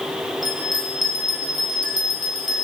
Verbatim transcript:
(no speech)